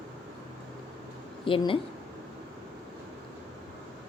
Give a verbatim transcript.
எண்ணெய்,